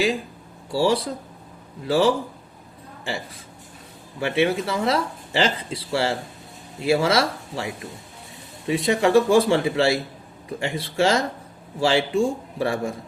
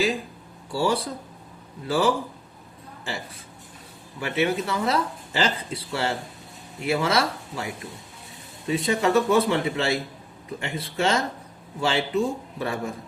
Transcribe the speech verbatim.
ए cos log x बटे में कितना हमारा एक्स स्क्वायर, ये हमारा वाई टू। तो इससे कर दो क्रॉस मल्टीप्लाई, तो एक्स स्क्वायर वाई टू बराबर